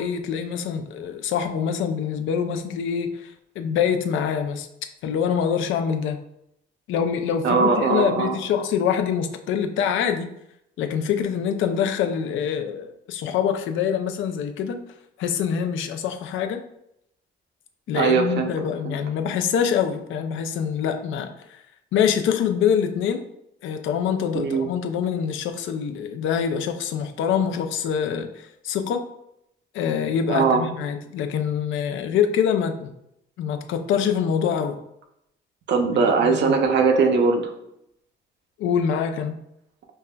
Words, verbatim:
إيه تلاقي مثلا صاحبه مثلا بالنسبه له مثلا تلاقيه بايت معاه مثلا، اللي هو انا ما اقدرش اعمل ده. لو لو اه، في بيتي انا اه، بيتي اه. الشخصي لوحدي مستقل بتاع عادي. لكن فكره ان انت مدخل آه، صحابك في دايره مثلا زي كده، بحس ان هي مش اصح حاجه. ايوه، لان انت فاهم. ب- يعني ما بحسهاش قوي، فاهم؟ بحس ان لا، ما ماشي تخلط بين الاتنين. آه، طالما انت طالما انت مم. ضامن ان الشخص ال- ده هيبقى شخص محترم وشخص آه، ثقة، آه، يبقى تمام اه. عادي. لكن آه، غير كده ما ما تكترش في الموضوع قوي. طب اللي عايز هو اسالك على حاجه تاني برضو. قول معاك انا.